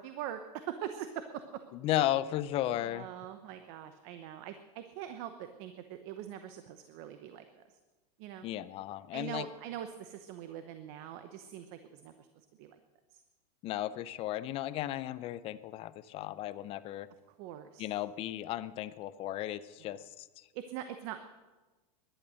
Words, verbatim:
be work. So No, for sure. oh my gosh, I know. I I can't help but think that the it was never supposed to really be like this, you know? Yeah, I and, know like I know it's the system we live in now, it just seems like it was never supposed to be like this. No, for sure, and, you know, again, I am very thankful to have this job, I will never, Of you course. know, be unthankful for it, it's just It's not it's not